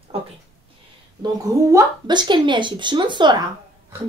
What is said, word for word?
اوكي دونك هو باش كان ماشي بشمن سرعه